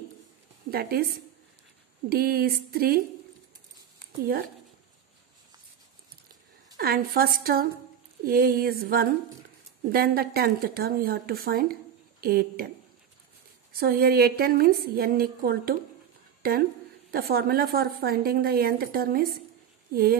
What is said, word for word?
that is D is three here, and first term A is one, then the tenth term you have to find A ten. So here A ten means n equal to ten. The formula for finding the nth term is A